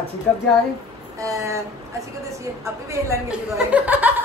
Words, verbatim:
ਅਸੀਂ ਕਦ ਜਾਏ ਅਸੀਂ ਕਦੇ ਅਸੀਂ ਆਪੇ ਵੇਖ ਲੈਣਗੇ ਜਦੋਂ ਆਏ